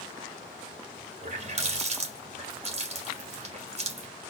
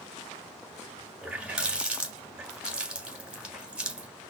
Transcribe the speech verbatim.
(no speech)